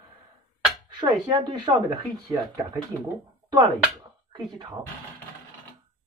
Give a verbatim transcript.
率先对上面的黑棋展开进攻，断了一个黑棋长。